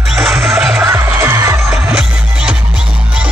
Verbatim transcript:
(no speech)